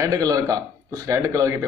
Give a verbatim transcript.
red colour का, तो उस रेड कलर के